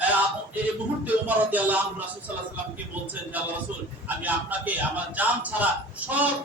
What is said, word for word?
এই মুহূর্তে ওমর রাদিয়াল্লাহু আনহু রাসূল সাল্লাল্লাহু আলাইহি ওয়াসাল্লামকে বলছেন, আল্লাহর রাসূল, আমি আপনাকে আমার জান ছাড়া সব